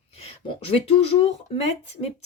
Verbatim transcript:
Bon, je vais toujours mettre mes